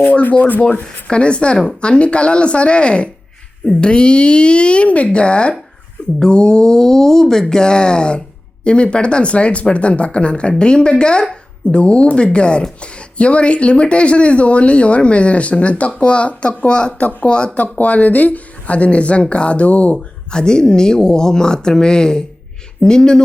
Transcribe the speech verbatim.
బోల్డ్ బోల్డ్ బోల్డ్ కనేస్తారు. అన్ని కళలు సరే, డ్రీమ్ బిగ్గర్, డూ బిగ్గర్. ఇవి పెడతాను, స్లైడ్స్ పెడతాను పక్కన. Dream bigger, do bigger. ఎవరి limitation is only your imagination. తక్కువ తక్కువ తక్కువ తక్కువ అనేది అది నిజం కాదు, అది నీ ఊహ మాత్రమే. నిన్ను